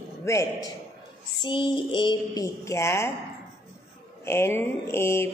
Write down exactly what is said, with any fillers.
wet. C A P cat, N A